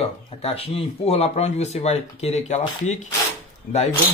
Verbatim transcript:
Ó, a caixinha empurra lá para onde você vai querer que ela fique. Daí vamos